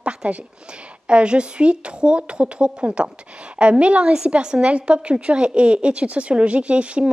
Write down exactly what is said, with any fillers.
partager. Euh, je suis trop, trop, trop contente. Euh, Mélan, récit personnel, pop culture et, et études sociologiques, vieille fille.